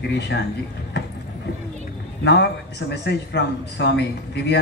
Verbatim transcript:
Girishanji. Now it's a message from Swami Divya.